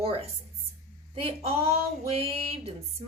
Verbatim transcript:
Tourists. They all waved and smiled.